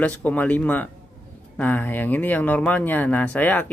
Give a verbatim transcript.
dua belas koma lima. Nah yang ini yang normalnya. Nah saya